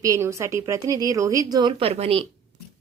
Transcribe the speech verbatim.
P news साठी प्रतिनिधी रोहित झोल, परभणी।